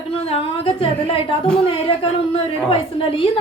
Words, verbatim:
ചെതലായിട്ട് അതൊന്നും നേരെയാക്കാനൊന്നും ഒരു പൈസ ഉണ്ടല്ലോ. ഈ